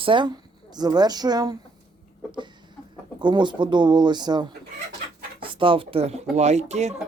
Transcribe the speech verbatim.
Все, завершуємо. Кому сподобалося, ставте лайки.